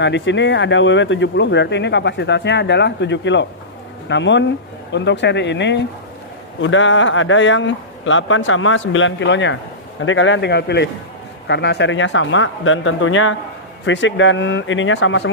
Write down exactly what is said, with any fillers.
Nah, di sini ada W W tujuh puluh, berarti ini kapasitasnya adalah tujuh kilo. Namun untuk seri ini udah ada yang delapan sama sembilan kilonya. Nanti kalian tinggal pilih. Karena serinya sama dan tentunya fisik dan ininya sama semua.